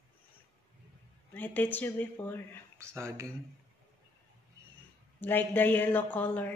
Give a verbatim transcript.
I teach you before. Saging. Like the yellow color.